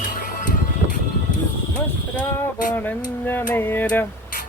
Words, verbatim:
Christmas രാവണഞ്ഞ നേരം